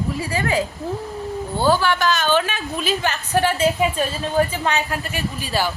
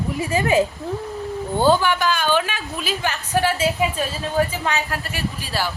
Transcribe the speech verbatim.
গুলি দেবে? ও বাবা, ও না গুলির বাক্সটা দেখেছে, ওই জন্য বলছে মা এখান থেকে গুলি দাও।